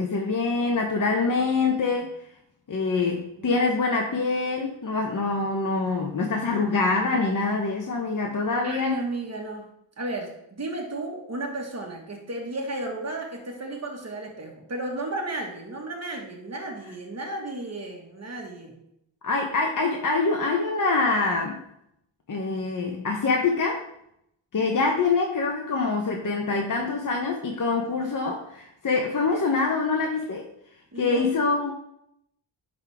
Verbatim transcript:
creces bien, naturalmente, eh, tienes buena piel, no, no, no, no estás arrugada ni nada de eso, amiga, todavía. Ay, amiga, no. A ver, dime tú una persona que esté vieja y arrugada, que esté feliz cuando se vea al espejo. Pero nómbrame a alguien, nómbrame a alguien. Nadie, nadie, nadie. Hay, hay, hay, hay, hay una eh, asiática que ya tiene creo que como setenta y tantos años y concurso, se, fue muy sonado, ¿no la viste? Que hizo